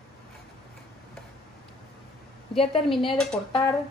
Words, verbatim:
Ya terminé de cortar